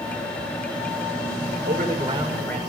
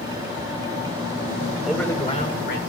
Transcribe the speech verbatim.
Over the ground rent.